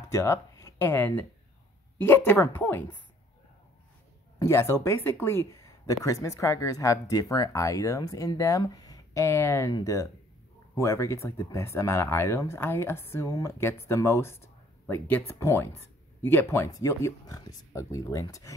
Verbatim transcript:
up, and you get different points. Yeah, so basically, the Christmas crackers have different items in them, and whoever gets, like, the best amount of items, I assume, gets the most, like, gets points. You get points. You'll, you, this ugly lint.